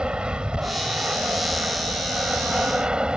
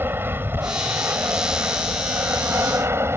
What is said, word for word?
(no speech)